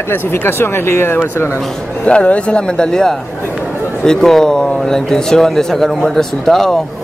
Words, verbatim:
La clasificación es la idea de Barcelona, ¿no? Claro, esa es la mentalidad. Y con la intención de sacar un buen resultado.